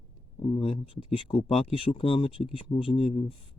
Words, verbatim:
Mamy jakieś kołpaki szukamy, czy jakieś może, nie wiem,